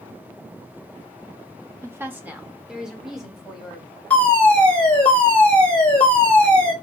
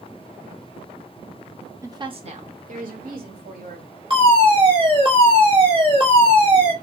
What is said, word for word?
Confess now. There is a reason for your...